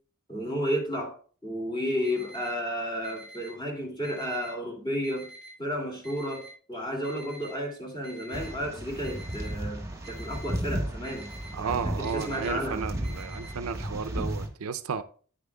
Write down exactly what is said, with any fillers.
وإن هو يطلع ويبقى في- مهاجم فرقة أوروبية، فرقة مشهورة. وعايز أقول لك برضه أياكس مثلا زمان، أياكس دي كانت آه، كانت من أقوى الفرق زمان. اه أكيد اه أنت انا سمعت عارف عنها. انا عارف انا الحوار دوت يا اسطى.